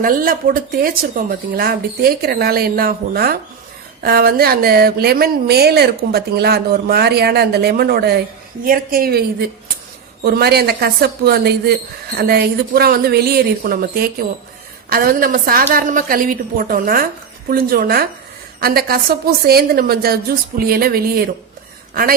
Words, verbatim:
நல்லா போட்டு தேய்ச்சிருக்கோம் பாத்தீங்களா. அப்படி தேய்க்கிறனால என்ன ஆகும்னா வந்து அந்த லெமன் மேல இருக்கும் பாத்தீங்களா, அந்த ஒரு மாதிரியான அந்த லெமனோட இயற்கை இது ஒரு மாதிரி அந்த கசப்பு அந்த இது அந்த இது பூரா வந்து வெளியேறி இருக்கும். நம்ம தேய்க்கவும் அதை வந்து நம்ம சாதாரணமா கழுவிட்டு போட்டோம்னா புளிஞ்சோம்னா அந்த கசப்பும் சேர்ந்து நம்ம ஜூஸ் புளியில வெளியேறும். ஆனா